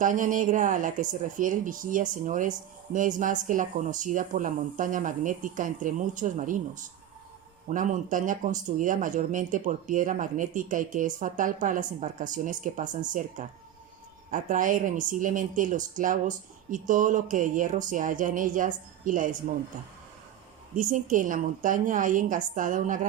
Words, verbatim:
montaña negra a la que se refiere el vigía, señores, no es más que la conocida por la montaña magnética entre muchos marinos. Una montaña construida mayormente por piedra magnética y que es fatal para las embarcaciones que pasan cerca. Atrae irremisiblemente los clavos y todo lo que de hierro se halla en ellas y la desmonta. Dicen que en la montaña hay engastada una gran